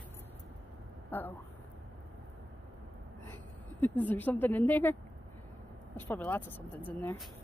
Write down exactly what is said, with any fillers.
Uh-oh. Is there something in there? There's probably lots of somethings in there.